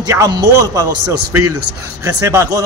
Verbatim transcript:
de amor para os seus filhos. Receba agora